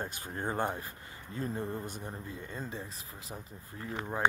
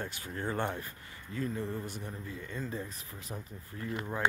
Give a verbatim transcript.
for your life. You knew it was going to be an index for something for you to write.